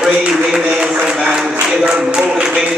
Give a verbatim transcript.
brave, amen, somebody, to get her motivated.